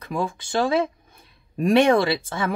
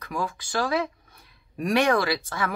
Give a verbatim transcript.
Kmoksowe, meore tsama